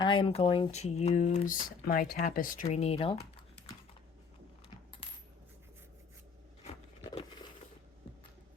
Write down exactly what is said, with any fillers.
I am going to use my tapestry needle.